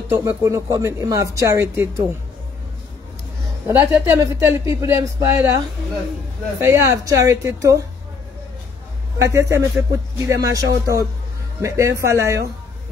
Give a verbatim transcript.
talk, I couldn't come in him have charity too. Now that you tell me if you tell the people them Spider, so you have charity too. But you tell me if you put give them a shout out, make them follow you.